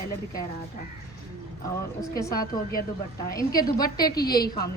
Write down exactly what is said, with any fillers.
पहले भी कह रहा था। और उसके साथ हो गया दुपट्टा। इनके दुपट्टे की यही खामी